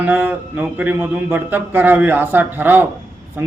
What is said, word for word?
नोकरीमधून बडतर्फ करावी असा ठराव